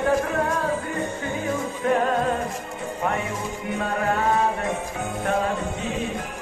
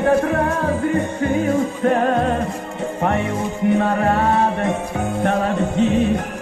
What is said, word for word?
разрешился, поют на радость соловьи.